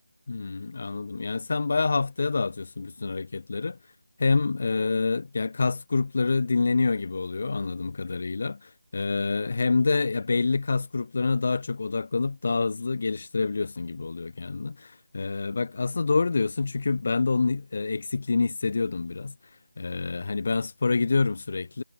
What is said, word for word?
Hmm, anladım. Yani sen bayağı haftaya dağıtıyorsun bütün hareketleri. Hem e, ya kas grupları dinleniyor gibi oluyor anladığım kadarıyla. E, hem de ya belli kas gruplarına daha çok odaklanıp daha hızlı geliştirebiliyorsun gibi oluyor kendini. E, bak aslında doğru diyorsun çünkü ben de onun e, eksikliğini hissediyordum biraz. E, hani ben spora gidiyorum sürekli.